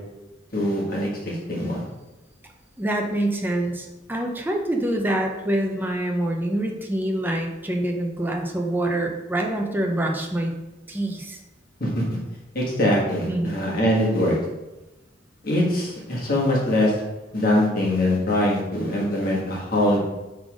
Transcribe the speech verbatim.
to an existing one. That makes sense. I'll try to do that with my morning routine, like drinking a glass of water right after I brush my teeth. Exactly, uh, and it works. It's so much less daunting than trying to implement a whole